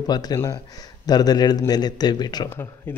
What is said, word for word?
ಪಾತ್ರೆನ ದಾರದಲ್ಲಿ ಎಳೆದ ಮೇಲೆ ಎತ್ತೇ ಬಿಟ್ರು.